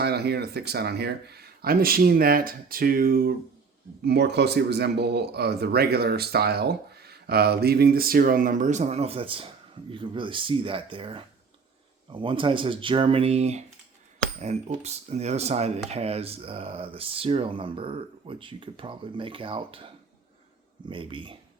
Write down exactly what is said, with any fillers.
side on here and a thick side on here. I machined that to more closely resemble uh, the regular style, uh, leaving the serial numbers. I don't know if that's, you can really see that there. Uh, one side says Germany, and oops, and the other side it has uh, the serial number, which you could probably make out, maybe.